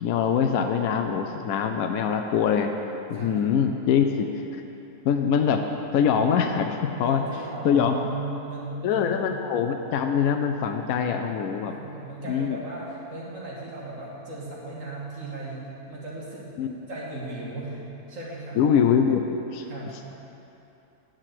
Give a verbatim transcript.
ไม่เอาแล้วเว้ยสระว่ายน้ำโอ้น้ำแบบไม่เอาละกลัวเลยอือหือจริงมันมันแบบสยองมากเพราะว่าสยองเออแล้วมันโอ้โหมันจำเลยนะมันฝังใจอ่ะโอ้โหแบบอืมอืมวิววิววิววิว